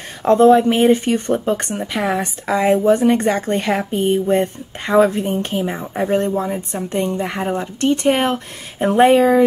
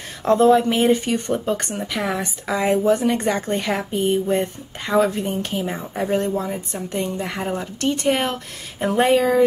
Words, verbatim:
Although I've made a few flip books in the past, I wasn't exactly happy with how everything came out. I really wanted something that had a lot of detail and layers